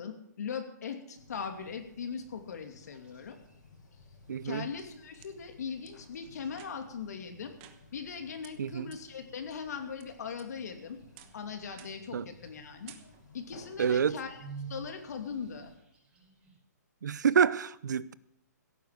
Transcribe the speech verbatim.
Löp et tabir ettiğimiz kokoreci seviyorum. Hı hı. Kelle söğüşü de ilginç bir kemer altında yedim. Bir de gene hı hı. Kıbrıs şehitlerini hemen böyle bir arada yedim. Ana caddeye çok ha. yakın yani. İkisinde evet. de kelle ustaları kadındı.